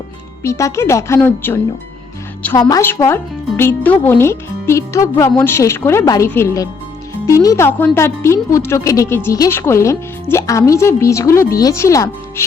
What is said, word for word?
পিতাকে দেখানোর জন্য। ছ মাস পর বৃদ্ধ বণিক তীর্থ ভ্রমণ শেষ করে বাড়ি ফিরলেন। তিনি তখন তার তিন পুত্রকে ডেকে জিজ্ঞেস করলেন যে আমি যে বীজগুলো দিয়েছিলাম